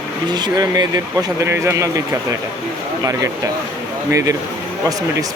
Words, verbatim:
বিশেষ করে মেয়েদের প্রসাধনের জন্য বিখ্যাত এটা মার্কেটটা, মেয়েদের কসমেটিক্স